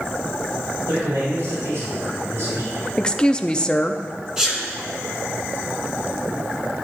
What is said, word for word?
The Canadians of Eastern. Excuse me, sir.